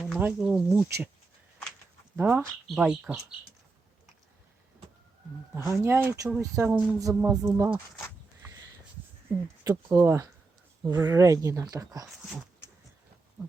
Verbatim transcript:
Вона його мучить. Да? Байка. Ганяє чогось цього мазуна. Така вредіна така. От